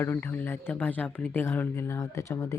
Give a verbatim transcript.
काढून ठेवलेल्या आहेत त्या भाज्या आपण इथे घालून घेणार आहोत. त्याच्यामध्ये